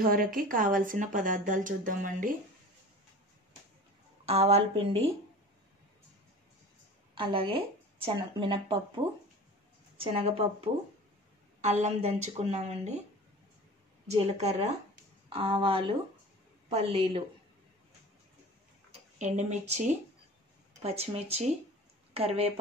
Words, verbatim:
పులిహోరకి కావాల్సిన పదార్థాలు చూద్దామండి. ఆవాల పిండి, అలాగే శన మినప్పప్పు, శనగపప్పు, అల్లం దంచుకున్నామండి, జీలకర్ర, ఆవాలు, పల్లీలు, ఎండుమిర్చి, పచ్చిమిర్చి, కరివేపాకు.